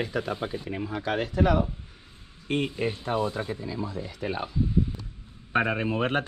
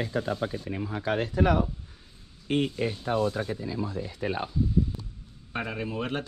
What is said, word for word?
esta tapa que tenemos acá de este lado y esta otra que tenemos de este lado. Para remover la